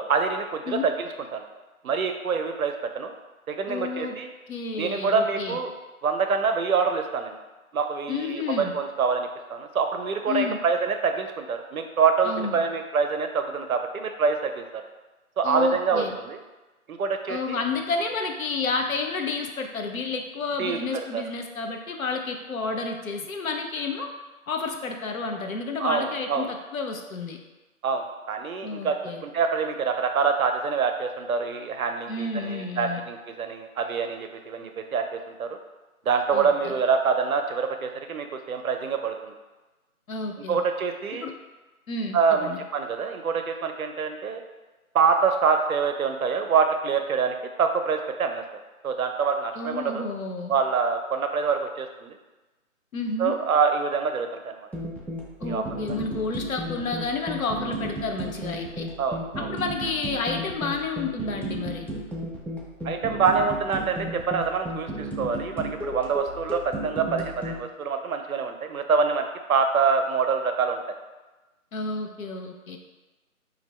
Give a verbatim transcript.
అది నేను కొద్దిగా హ్మ్. తగ్గించుకుంటాను. మరీ ఎక్కువ హెవీ ప్రైస్ పెట్టను. సెకండ్ థింగ్ వచ్చేసి ఓకే. నేను కూడా ఓకే. మీకు వంద కన్నా వెయ్యి ఆర్డర్‌లు ఇస్తాను నేను. మాకు వెయ్యి హుహు. మొబైల్ ఫోన్స్ కావాలని చెప్పిస్తాను. సో, అప్పుడు మీరు కూడా హ్మ్. ఇంకా ప్రైస్ అనేది తగ్గించుకుంటారు. మీకు టోటల్ బిల్ అవును. పైన మీకు ప్రైస్ అనేది తగ్గుతుంది కాబట్టి మీరు ప్రైస్ తగ్గిస్తారు. సో, ఆ విధంగా ఓకే. అవుతుంది. ఓహ్! ఇంకోటొచ్చేసి అందుకనే మనకి ఆ టైంలో డీల్స్ పెడతారు. వీళ్ళెక్కువ డీల్స్ బిజినెస్ టు పెడతారు. బిజినెస్ కాబట్టి వాళ్ళకెక్కువ ఆర్డర్ ఇచ్చేసి, మనకేమో ఆఫర్స్ పెడతారు అంటారు. ఎందుకంటే అవును. వాళ్ళకి ఐటెమ్ అవును. తక్కువే వస్తుంది. అవును. కానీ ఇంకా ఓకే. చూసుకుంటే అక్కడ మీకు రకరకాల చార్జెస్ అనేవి యాడ్ చేస్తుంటారు. ఈ హ్యాండ్లింగ్ ఫీస్ హ్మ్. అని, హ్మ్. హ్మ్. ప్యాకేజింగ్ ఫీస్ అని, అవి అని చెప్పేసి, ఇవని చెప్పేసి యాడ్ చేస్తుంటారు. దాంట్లో కూడా ఓకే. మీరు ఎలా కాదన్నా చివరికొచ్చేసరికి మీకు సేమ్ ప్రైజింగే పడుతుంది. ఓకే. ఇంకొకటొచ్చేసి ఇప్పుడు హ్మ్. ఆహ్, నేను చెప్పండి. చెప్పాను కదా! ఇంకోటొచ్చేసి మనకేంటంటే పాత స్టాక్స్ ఏవైతే ఉంటాయో వాటిని క్లియర్ చేయడానికి తక్కువ ప్రైస్ పెట్టి అమ్మేస్తారు. సో, దాంట్లో వాళ్ళకి నష్టమేముండదు. ఓహో! వాళ్ళ కొన్న ప్రైస్ వాళ్ళకొచ్చేస్తుంది. సో, హుహు. ఆహ్, ఈ విధంగా జరుగుతుంటాయన్నమాట. ఈ ఓకే. ఆఫర్స్. మనకు ఓల్డ్ స్టాక్ ఉన్నా గాని మనకు ఆఫర్‌లో పెడతారు మంచిగా అయితే. అవును. అప్పుడు అవును. మనకి ఐటెమ్ బానే ఉంటుందా అండి మరి? ఐటెమ్ బానే ఉంటుందంటే అండి చెప్పాను కదా! మనం చూసి తీసుకోవాలి. మనకిప్పుడు వంద వస్తువుల్లో ఖచ్చితంగా పదిహేను, పదిహేను వస్తువులు మాత్రం మంచిగానే ఉంటాయి. మిగతావన్నీ మనకి పాత మోడల్ రకాలుంటాయి. ఓకే. ఓకే.